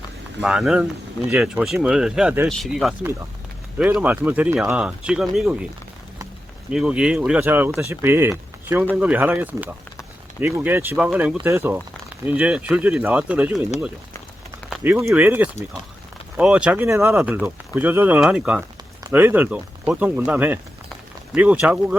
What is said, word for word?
많은 이제 조심을 해야 될 시기 같습니다. 왜 이런 말씀을 드리냐, 지금 미국이 미국이 우리가 잘 알고 있다시피 신용등급이 하락했습니다. 미국의 지방은행부터 해서 이제 줄줄이 나와 떨어지고 있는 거죠. 미국이 왜 이러겠습니까? 어 자기네 나라들도 구조조정을 하니까 너희들도 고통 분담해. 미국 자국은